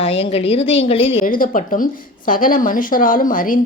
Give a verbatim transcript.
எங்கள் இருதயங்களில் எழுதப்பட்டும் சகல மனுஷராலும் அறிந்து